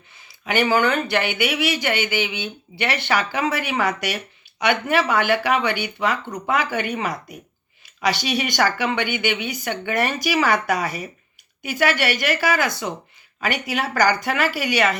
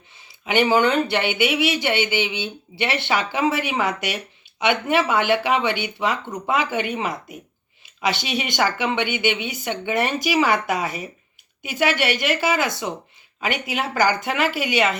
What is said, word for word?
आणि म्हणून जयदेवी जयदेवी जय शाकंभरी माते, अज्ञ बालकावरी त्वा कृपा करी माते. अशी ही शाकंभरी देवी सगळ्यांची माता आहे. तिचा जय जयकार असो आणि तिला प्रार्थना केली आहे